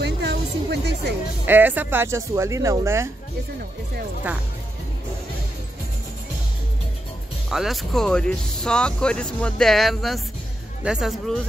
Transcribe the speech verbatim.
cinquenta ou cinquenta e seis. É essa parte a sua, ali não, né? Esse não, esse é outro. Tá. Olha as cores, só cores modernas dessas blusas.